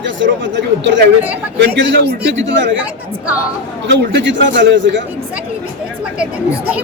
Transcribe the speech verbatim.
त्या सर्व प्रश्नाची उत्तर द्यावे कारण की तुझं उलट चित्र झालं का तुझं उलट चित्र झालं असं का